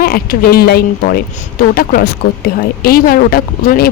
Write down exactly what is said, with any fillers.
একটা rail line পড়ে, তো ওটা ক্রস করতে হয়। এইবার ওটা মানে